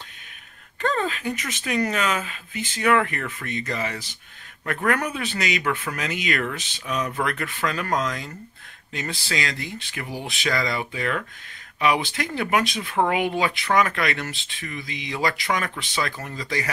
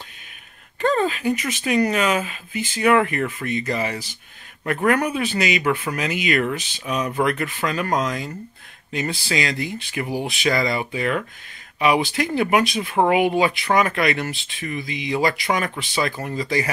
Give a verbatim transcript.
got an interesting uh, V C R here for you guys. My grandmother's neighbor for many years, a uh, very good friend of mine, name is Sandy, just give a little shout out there, uh, was taking a bunch of her old electronic items to the electronic recycling that they had.